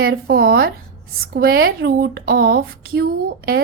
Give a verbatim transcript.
Therefore, square root of Q S